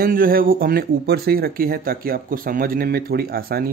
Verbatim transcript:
जो है वो हमने ऊपर से ही रखी है ताकि आपको समझने में थोड़ी आसानी